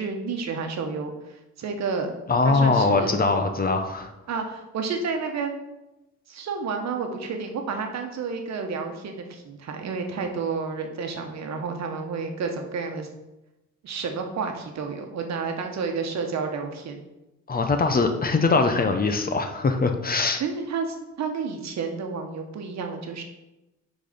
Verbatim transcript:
逆水寒手游，这个它算哦，我知是道，我知道。啊，我是在那边算玩吗？我也不确定。我把它当做一个聊天的平台，因为太多人在上面，然后他们会各种各样的什么话题都有，我拿来当做一个社交聊天。哦，那倒是，这倒是很有意思哦。因为它它跟以前的网游不一样的就是。